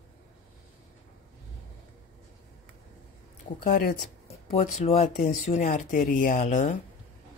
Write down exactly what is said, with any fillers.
cu care îți poți lua tensiunea arterială